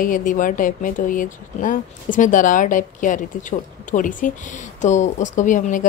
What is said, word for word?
ये दीवार टाइप में, तो ये ना इसमें दरार टाइप की आ रही थी थोड़ी सी, तो उसको भी हमने